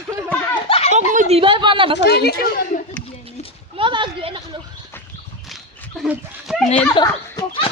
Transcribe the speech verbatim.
তোক মই দিবাই পা না বাছা মই বাগ দিই না নে তো